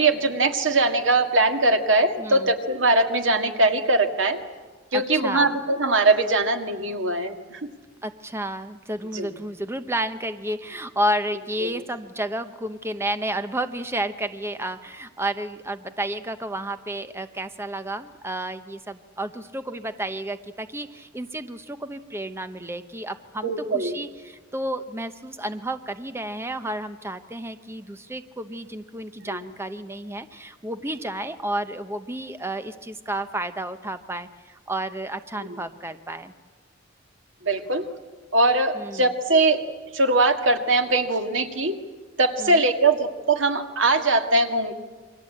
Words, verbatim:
अब जब नेक्स्ट जाने का प्लान कर रखा है तो हम्म। दक्षिण भारत में जाने का ही कर रखा है, क्योंकि अच्छा। वहां अभी तक हमारा भी जाना नहीं हुआ है। अच्छा, ज़रूर, जी। ज़रूर, ज़रूर प्लान करिए और ये जी। सब जगह घूम के नए-नए अनुभव भी शेयर करिए अ, और और बताइएगा कि वहाँ पे अ, कैसा लगा अ, ये सब और दूसरों को भी बताइएगा कि ताकि इनसे दूसरों को भी प्रेरणा मिले कि अब हम तो बिल्कुल। खुशी तो महसूस अनुभव कर ही रहे हैं और हम चाहते हैं कि दूसरे को भी जिनको इनकी जानकारी नहीं है, वो भी जाएँ और वो भी अ, इस चीज़ का फ़ायदा उठा पाएँ और अच्छा अनुभव कर पाएँ। बिल्कुल, और हुँ। जब से शुरुआत करते हैं हम कहीं घूमने की, तब से हुँ। लेकर जब तक हम आ जाते हैं घूम